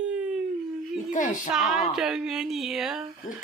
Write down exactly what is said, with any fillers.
你干啥？这个你。